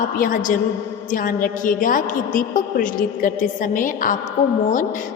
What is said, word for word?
आप यहाँ ज़रूर ध्यान रखिएगा कि दीपक प्रज्वलित करते समय आपको मौन